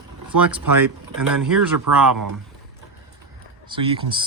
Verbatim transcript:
flex pipe, and then here's a problem. So you can